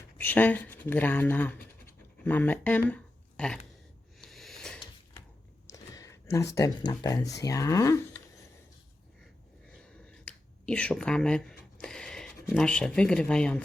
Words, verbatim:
przegrana. Mamy M, E. Następna pensja. I szukamy nasze wygrywające